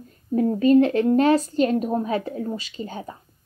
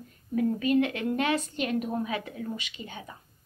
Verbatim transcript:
من بين الناس اللي عندهم هذا المشكل هذا.